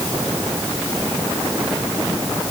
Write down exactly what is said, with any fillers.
(no speech)